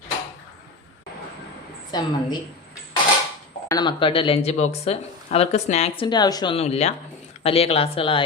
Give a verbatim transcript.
ചമ്മന്തി ആണ് മക്കളുടെ ലഞ്ച് ബോക്സ്. അവർക്ക് സ്നാക്സിൻ്റെ ആവശ്യമൊന്നുമില്ല, വലിയ ക്ലാസ്സുകളായ